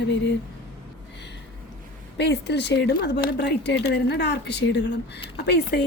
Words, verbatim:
പേര് പേസ്റ്റൽ ഷെയ്ഡും അതുപോലെ ബ്രൈറ്റ് ആയിട്ട് വരുന്ന ഡാർക്ക് ഷെയ്ഡുകളും. അപ്പോൾ ഈ സെയിം